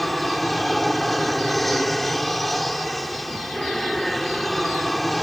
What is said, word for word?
(no speech)